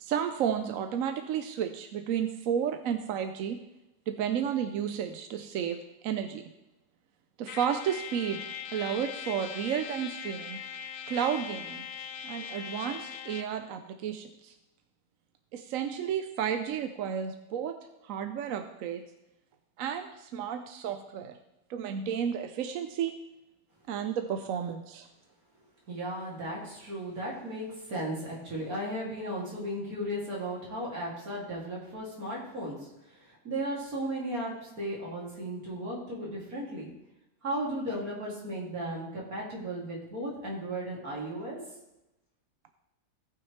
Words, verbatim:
Some phones automatically switch between four and five G depending on the usage to save energy. The faster speed allowed for real-time streaming, cloud gaming, and advanced A R applications. Essentially, five G requires both hardware upgrades and smart software to maintain the efficiency and the performance. Yeah, that's true. That makes sense actually. I have been also been curious about how apps are developed for smartphones. There are so many apps, they all seem to work to differently. How do developers make them compatible with both Android and iOS?